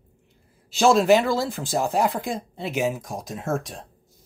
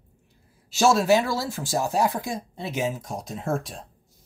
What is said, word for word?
Sheldon Vanderlyn from South Africa, and again Carlton Herta.